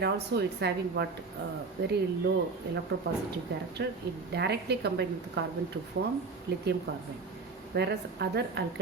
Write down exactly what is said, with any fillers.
Also, it's having what uh, very low electropositive character. It directly combined with carbon to form lithium carbide, whereas other alkyl